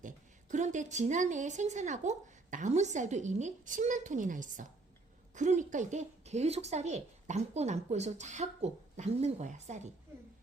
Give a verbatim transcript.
네. 그런데 지난해에 생산하고 남은 쌀도 이미 십만 톤이나 있어. 그러니까 이게 계속 쌀이 남고 남고 해서 자꾸 남는 거야, 쌀이.